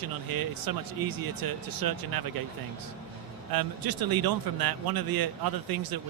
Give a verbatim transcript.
On here, it's so much easier to, to search and navigate things. Um, just to lead on from that, one of the other things that